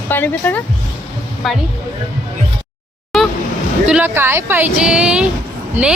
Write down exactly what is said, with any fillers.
पाणी पिता का? पाणी. तुला काय पाहिजे? ने